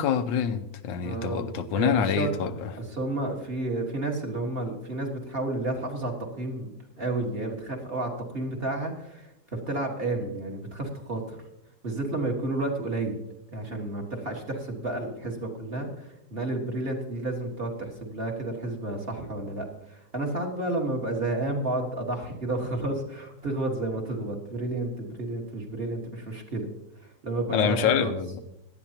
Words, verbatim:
برنت يعني. طب آه، طب بناء يعني على مش ايه شرط، طب؟ بس هما في في ناس اللي هما في ناس بتحاول اللي هي تحافظ على التقييم قوي، اللي هي بتخاف قوي على التقييم بتاعها، فبتلعب آمن يعني، بتخاف تخاطر، بالذات لما يكون الوقت قليل، عشان ما بتلحقش تحسب بقى الحسبة كلها. نقل البريليانت دي لازم تقعد تحسب لها كده الحسبة صح ولا لا. انا ساعات بقى لما ببقى زهقان بقعد اضحي كده وخلاص، تخبط زي ما تخبط، بريليانت بريليانت مش بريليانت مش مشكلة، لما ببقى انا مش زهقان عارف. بس.